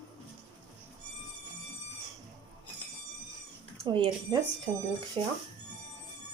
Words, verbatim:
وهي البنات كندير الكفيعه